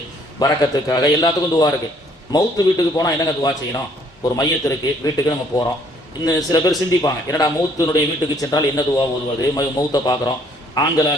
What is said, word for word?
பரக்கத்துக்காக எல்லாத்துக்கும் துவா இருக்குது. மவுத்து வீட்டுக்கு போனால் என்னங்க துவா செய்யணும்? ஒரு மையத்திற்கு வீட்டுக்கு நம்ம போகிறோம். இன்னும் சில பேர் சிந்திப்பாங்க, என்னடா மவுத்தினுடைய வீட்டுக்கு சென்றால் என்ன துவா ஓதுவது? மவுத்தை பார்க்குறோம், ஆண்களாக